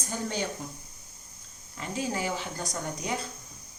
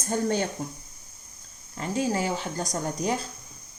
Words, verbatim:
سهل ما يكون. عندي هنايا واحد لاصالادير